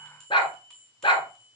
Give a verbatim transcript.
(no speech)